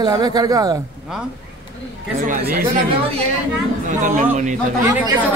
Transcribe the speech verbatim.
¿La ves cargada? ¿Ah? Queso, yo la veo bien. No, no, también bonita. No, tiene queso.